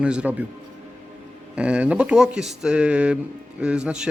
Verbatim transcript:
zrobił. No bo tłok jest, znaczy